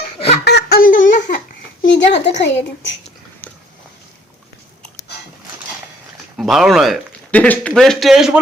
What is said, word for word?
আমি তোমরা নিজের হাতে খাইয়ে দিচ্ছি। ভালো নয়, টেস্ট বেস্ট টেস্ট